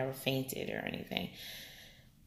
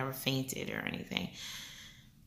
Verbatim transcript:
never fainted or anything.